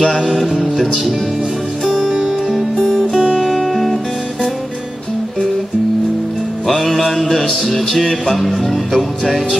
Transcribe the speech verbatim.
算得起。混乱的世界，仿佛都在。